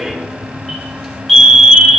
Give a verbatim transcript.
(no speech)